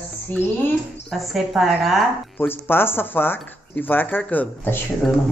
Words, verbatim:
Assim, pra separar. Depois passa a faca e vai acarcando. Tá cheirando.